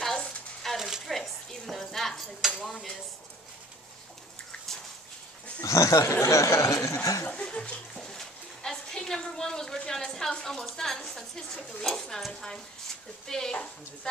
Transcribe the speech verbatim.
house out of bricks, even though that took the longest. As pig number one was working on his house almost done, since his took the least amount of time, the big